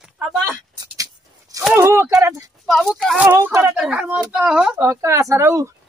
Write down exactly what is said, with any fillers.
अबा ओ हो करत बाबू कहाँ हो करत मारता हो का सरऊ